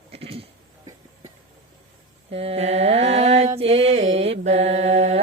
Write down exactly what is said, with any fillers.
Happy birthday